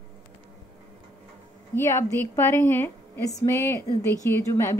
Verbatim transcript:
ये आप देख पा रहे हैं, इसमें देखिए जो मैं